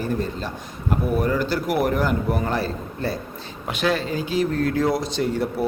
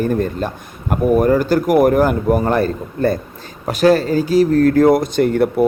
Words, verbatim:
ഇതിന് വരില്ല. അപ്പോൾ ഓരോരുത്തർക്കും ഓരോ അനുഭവങ്ങളായിരിക്കും അല്ലേ. പക്ഷേ എനിക്ക് ഈ വീഡിയോ ചെയ്തപ്പോൾ